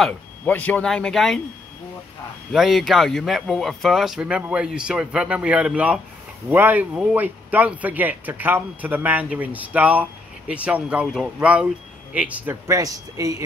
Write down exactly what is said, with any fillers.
Oh, what's your name again? Water. There you go. You met Walter first. Remember where you saw him first. Remember we heard him laugh. Well, Roy, don't forget to come to the Mandarin Star. It's on Goldhawk Road. It's the best eating